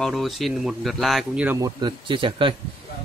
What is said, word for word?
Paulo xin một lượt like cũng như là một lượt chia sẻ kênh.